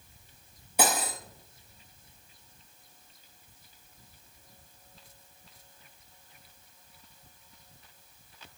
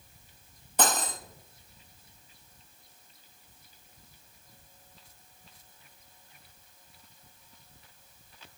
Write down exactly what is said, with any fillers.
(no speech)